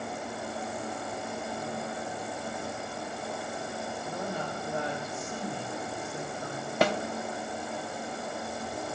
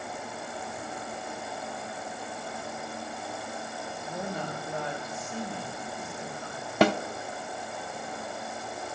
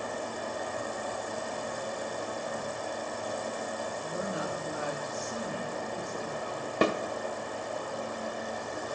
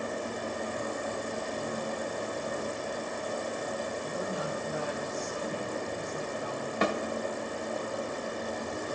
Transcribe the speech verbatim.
You're not glad to see me, said Tom.